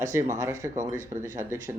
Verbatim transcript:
असे महाराष्ट्र काँग्रेस प्रदेशाध्यक्ष